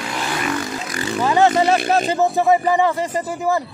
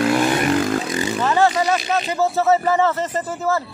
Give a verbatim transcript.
Plano, sa last cut, si Botso kay Plano, sa S twenty-one.